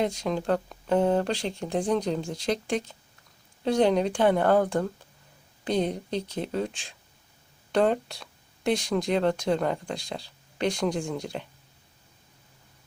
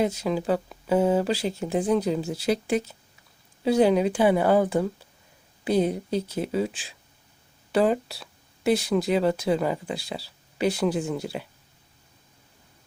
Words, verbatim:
Evet, şimdi bak e, bu şekilde zincirimizi çektik. Üzerine bir tane aldım. bir, iki, üç, dört, beşinciye batıyorum arkadaşlar. beşinci zincire.